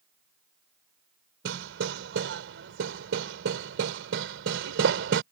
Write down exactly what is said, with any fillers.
(no speech)